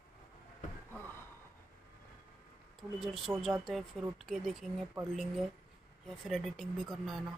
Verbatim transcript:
थोड़ी देर सो जाते हैं, फिर उठ के देखेंगे, पढ़ लेंगे, या फिर एडिटिंग भी करना है ना।